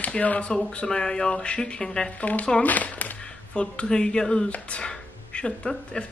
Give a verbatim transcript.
Jag ska göra så också när jag gör kycklingrätter och sånt. För att dryga ut köttet efter